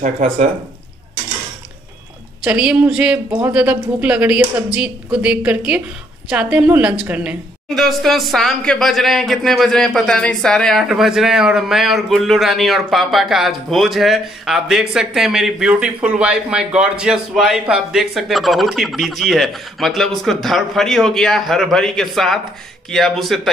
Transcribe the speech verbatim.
अच्छा खासा। चलिए, मुझे बहुत ज्यादा भूख लग रही है सब्जी को देख करके, चाहते हैं हम लोग लंच करने। दोस्तों शाम के बज रहे हैं, कितने बज रहे हैं पता नहीं, साढ़े आठ बज रहे हैं और मैं और गुल्लू रानी और पापा का आज भोज है। आप देख सकते हैं मेरी beautiful wife, my gorgeous wife, आप देख सकते हैं बहुत ही बिजी है। मतलब उसको धड़फड़ी हो गया हर भरी के साथ कि अब उसे